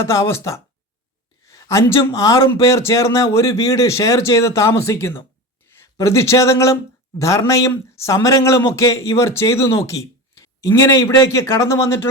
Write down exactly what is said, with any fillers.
അവസ്ഥ. അഞ്ചും ആറും പേർ ചേർന്ന് ഒരു വീട് ഷെയർ ചെയ്ത് താമസിക്കുന്നു. പ്രതിഷേധങ്ങളും ധർണയും സമരങ്ങളുമൊക്കെ ഇവർ ചെയ്തു നോക്കി. ഇങ്ങനെ ഇവിടേക്ക് കടന്നു വന്നിട്ടുള്ള